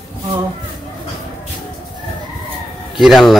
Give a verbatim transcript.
কি রান্না